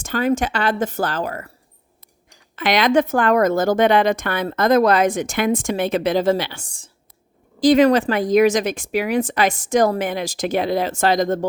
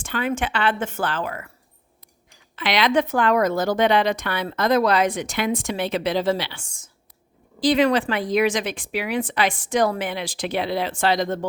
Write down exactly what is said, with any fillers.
Time to add the flour. I add the flour a little bit at a time, otherwise it tends to make a bit of a mess. Even with my years of experience, I still manage to get it outside of the bowl.